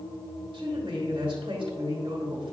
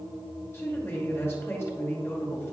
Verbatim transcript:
Student leader that's placed with the notable